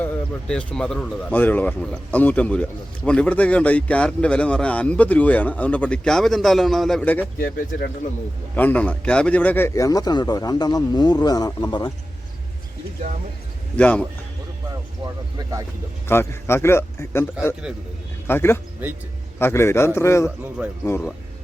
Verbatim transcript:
Taste മധുരമുള്ളതാണ് മധുരമുള്ള ഭക്ഷണമില്ല അത് നൂറ്റമ്പത് രൂപ. അപ്പോൾ ഇവിടത്തേക്ക് ഉണ്ട് ഈ ക്യാരറ്റിന്റെ വില എന്ന് പറഞ്ഞാൽ അൻപത് രൂപയാണ്. അതുകൊണ്ട് ഈ ക്യാബേജ് എന്തായാലും ഇവിടെയൊക്കെ ക്യാബേജ് രണ്ടെണ്ണം നൂറ് രൂപ രണ്ടെണ്ണം ക്യാബേജ് ഇവിടെയൊക്കെ എണ്ണത്താണ് കേട്ടോ. രണ്ടെണ്ണം നൂറ് രൂപയാണ് എണ്ണം പറഞ്ഞത്. ജാമ് കാക്കിലോ കാക്കിലോ കാക്കിലോ വെയിറ്റ് അതെത്ര നൂറ് രൂപ നൂറ് രൂപ